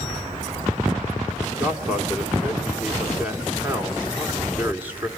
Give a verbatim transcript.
Gosport said it's fifty people down. Hell, that's very strict.